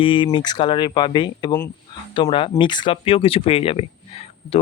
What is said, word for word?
Mix কালারের পাবে এবং তোমরা মিক্স কাপ্পিও কিছু পেয়ে যাবে। তো